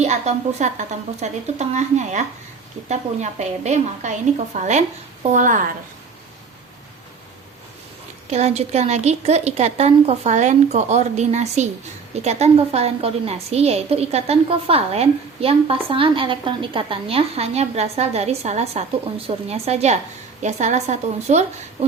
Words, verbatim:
atom pusat. Atom pusat itu tengahnya ya. Kita punya P B, maka ini kovalen polar. Oke, lanjutkan lagi ke ikatan kovalen koordinasi. Ikatan kovalen koordinasi yaitu ikatan kovalen yang pasangan elektron ikatannya hanya berasal dari salah satu unsurnya saja. Ya, salah satu unsur